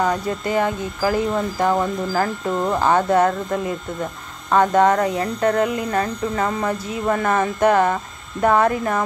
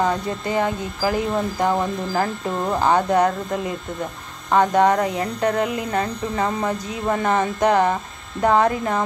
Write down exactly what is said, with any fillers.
ಜೊತೆಯಾಗಿ ಕಳೆಯುವಂಥ ಒಂದು ನಂಟು ಆ ದಾರದಲ್ಲಿರ್ತದೆ. ಆ ದಾರ ಎಂಟರಲ್ಲಿ ನಂಟು ನಮ್ಮ ಜೀವನ ಅಂತ ದಾರಿನ